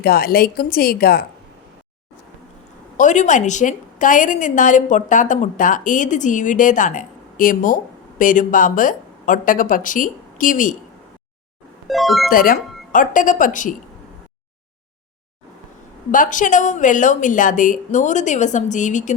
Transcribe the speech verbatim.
ലൈക്കും ചെയ്യുക. ഒരു മനുഷ്യൻ കയറി നിന്നാലും പൊട്ടാത്ത മുട്ട ഏത് ജീവിയുടേതാണ്? Emu, പെരുമ്പാമ്പ്, ഒട്ടകപ്പക്ഷി, kiwi. ഉത്തരം ഒട്ടകപ്പക്ഷി. ഭക്ഷണവും വെള്ളവുമില്ലാതെ നൂറ് ദിവസം ജീവിക്കുന്ന